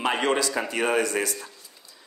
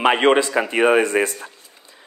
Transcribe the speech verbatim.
mayores cantidades de esta.